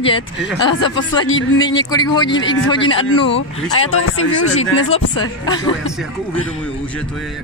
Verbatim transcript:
dět za poslední dny, několik hodin, x hodin a dnů. A já to musím využít, nezlob se. Já si jako uvědomuju, že to je